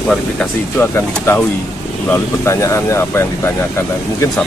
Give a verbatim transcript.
Klarifikasi itu akan diketahui melalui pertanyaannya apa yang ditanyakan dan mungkin